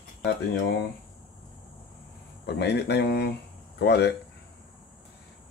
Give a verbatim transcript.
natin yung pag mainit na yung kawali,